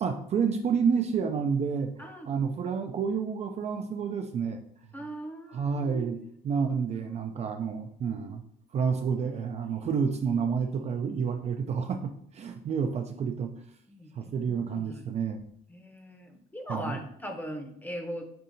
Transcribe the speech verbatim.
あ、フレンチポリネシアなんで、ああの、フラン、公用語がフランス語ですね。あ、あはい。なんで、なんか、あの、うん、フランス語で、あの、フルーツの名前とか言われると目をパチクリとさせるような感じですかね。えー今ははい。多分英語